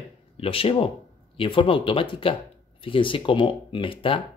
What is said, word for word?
Lo llevo y en forma automática, fíjense cómo me está